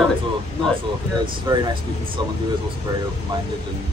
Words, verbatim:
So, no, so it's very nice meeting someone who is also very open-minded and